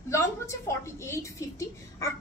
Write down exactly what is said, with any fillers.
long হচ্ছে forty eight fifty আর